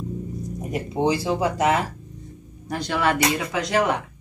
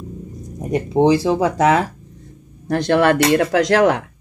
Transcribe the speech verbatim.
Aí depois eu vou botar na geladeira para gelar.